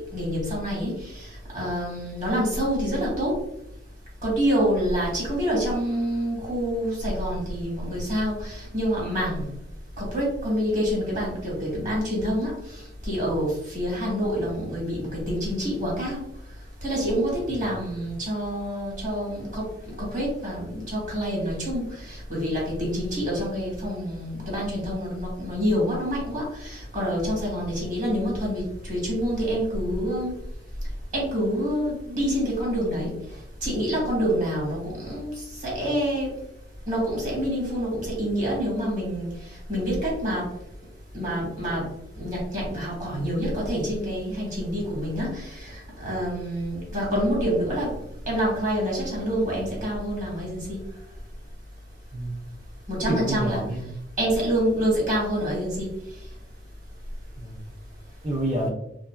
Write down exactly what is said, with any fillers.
nghề nghiệp sau này ấy, uh, nó làm sâu thì rất là tốt. Có điều là chị không biết ở trong khu Sài Gòn thì mọi người sao, nhưng mà mảng corporate communication, cái bàn kiểu cái, cái ban truyền thông á, thì ở phía Hà Nội là mọi người bị một cái tính chính trị quá cao. Thế là chị không có thích đi làm cho cho corporate và cho client nói chung, bởi vì là cái tính chính trị ở trong cái phòng cái ban truyền thông nó, nó, nó nhiều quá, nó mạnh quá. Còn ở trong Sài Gòn thì chị nghĩ là nếu mà thuần về chuyên môn thì em cứ em cứ đi trên cái con đường đấy. Chị nghĩ là con đường nào nó cũng sẽ nó cũng sẽ meaningful, nó cũng sẽ ý nghĩa nếu mà mình mình biết cách mà mà mà nhặt nhạnh và học hỏi nhiều nhất có thể trên cái hành trình đi của mình á. Um, và còn một điểm nữa là em làm client là chắc chắn lương của em sẽ cao hơn làm agency. Một trăm phần trăm là em sẽ lương lương sẽ cao hơn ở agency. Nhưng bây giờ